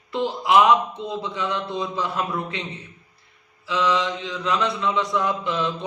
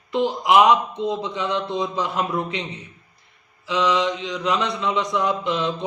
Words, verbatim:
तो आपको बकायदा तौर पर हम रोकेंगे। राना सनाउल्लाह साहब